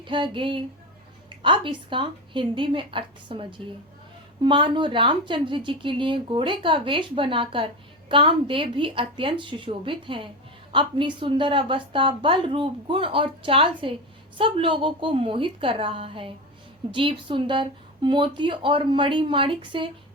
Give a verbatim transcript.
ठगे। अब इसका हिंदी में अर्थ समझिए। मानो रामचंद्र जी के लिए घोड़े का वेश बनाकर कामदेव भी अत्यंत सुशोभित हैं। अपनी सुंदर अवस्था, बल, रूप, गुण और चाल से सब लोगों को मोहित कर रहा है। जीभ सुंदर मोतियों और मणि माणिक से